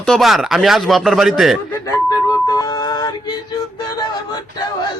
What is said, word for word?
কতবার আমি আসবো আপনার বাড়িতে?